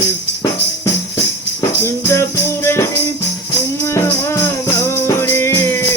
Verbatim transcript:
चिंतापुराणी